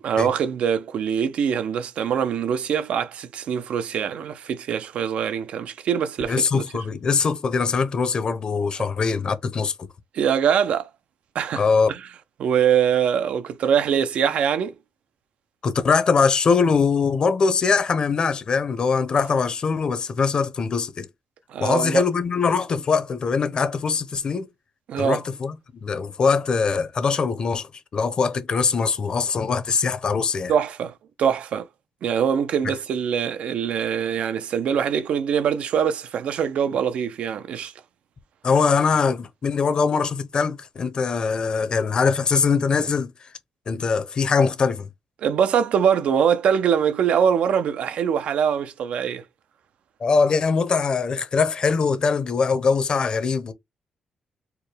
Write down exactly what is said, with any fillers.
انا ايه. واخد كليتي هندسة عمارة من روسيا، فقعدت ست سنين في روسيا يعني، ولفيت فيها شوية صغيرين كده، مش كتير بس ايه لفيت في روسيا الصدفة دي؟ ايه شوية. الصدفة دي؟ انا سافرت روسيا برضو شهرين، قعدت في موسكو. يا جدع. اه. و... وكنت رايح ليا سياحة يعني. كنت رايح تبع الشغل وبرضه سياحة ما يمنعش، فاهم؟ اللي هو انت رايح تبع الشغل بس في نفس الوقت تنبسط يعني. اه وحظي حلو لا. بقى ان انا رحت في وقت، انت بما انك قعدت في وسط ست سنين، انا اه. رحت في وقت في وقت آه، حداشر و12، اللي هو في وقت الكريسماس واصلا وقت السياحة بتاع روسيا يعني. تحفة تحفة. يعني هو ممكن بس ال ال يعني السلبية الوحيدة يكون الدنيا برد شوية، بس في حداشر الجو بقى لطيف يعني قشطة. هو انا مني برضه اول مرة اشوف التلج. انت آه، كان عارف احساس ان انت نازل، انت في حاجة مختلفة. اتبسطت برضو، ما هو التلج لما يكون لي أول مرة بيبقى حلو حلاوة مش طبيعية. اه، ليها متعة، اختلاف حلو، تلج بقى وجو ساقع غريب.